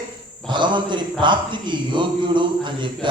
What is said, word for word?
భగవంతుని ప్రాప్తికి యోగ్యుడు అని చెప్పారు.